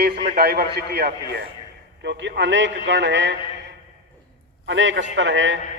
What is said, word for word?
इसमें डाइवर्सिटी आती है, क्योंकि अनेक गण हैं, अनेक स्तर हैं।